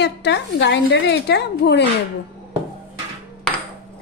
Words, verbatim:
একটা গ্রাইন্ডারে এটা ভরে নেব।